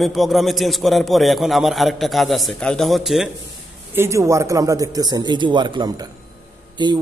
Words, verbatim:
আমি প্রোগ্রামে চেঞ্জ করার পরে এখন আমার আরেকটা কাজ আছে। কাজটা হচ্ছে এই যে ওয়ার্ক ল্যাম্পটা দেখতেছেন, এই যে ওয়ার্ক ল্যাম্পটা, এই